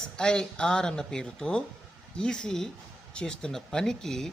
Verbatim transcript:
SIR అన్న పేరుతో EC చేస్తున్న పనికి